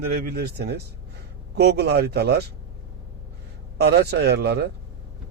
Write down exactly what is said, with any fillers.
indirebilirsiniz. Google haritalar, araç ayarları,